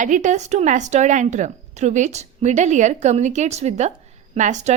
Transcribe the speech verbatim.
Additors to mastoid antrum, through which middle ear communicates with the mastoid